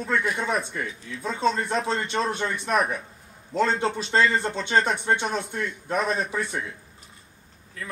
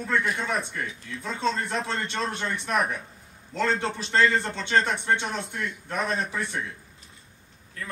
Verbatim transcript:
Republike Hrvatske i vrhovni zapovjedniče oružanih snaga, molim dopuštenje za početak svečanosti davanja prisege.